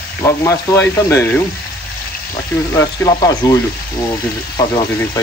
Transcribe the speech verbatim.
Logo mais estou aí também, viu? Acho que, acho que lá para julho vou fazer uma visita aí.